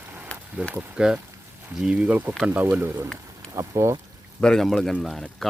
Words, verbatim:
ഇവർക്കൊക്കെ ജീവികൾക്കൊക്കെ ഉണ്ടാവുമല്ലോ ഓരോന്ന്. അപ്പോൾ ഇവരെ നമ്മളിങ്ങനെ നനക്കാം.